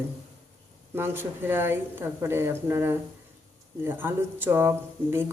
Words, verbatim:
মাংস ফ্রাই, তারপরে আপনারা আলুর চপ, বেগুন